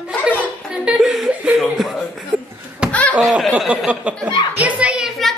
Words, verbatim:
Yo soy el flaco.